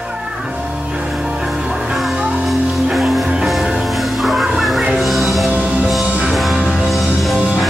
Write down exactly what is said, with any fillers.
(no speech)